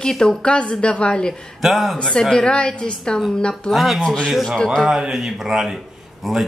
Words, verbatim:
какие-то указы давали. Да, собирайтесь там на плац, они мобилизовали, они брали